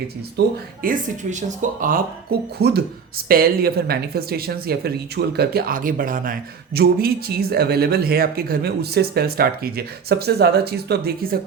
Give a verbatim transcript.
चीज़। तो इस सिचुएशंस को आपको खुद स्पेल या फिर मैनिफेस्टेशंस या फिर रिचुअल करके आगे बढ़ाना है। जो भी चीज़ अवेलेबल है आपके घर में उससे स्पेल स्टार्ट कीजिए। सबसे ज़्यादा चीज़ तो आप देख ही सकते